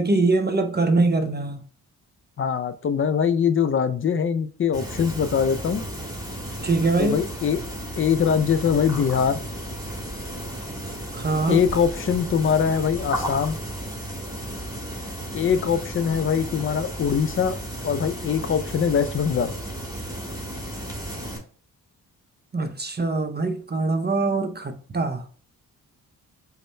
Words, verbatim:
कि ये मतलब करना ही करना है। हाँ तो मैं भाई ये जो राज्य है इनके ऑप्शंस बता देता हूँ। ठीक है तो भाई। भाई ए, एक राज्य तो है भाई बिहार। हाँ। एक ऑप्शन तुम्हारा है भाई आसाम। एक ऑप्शन है भाई तुम्हारा उड़ीसा। और भाई एक ऑप्शन है वेस्ट बंगाल। अच्छा भाई, कड़वा और खट्टा।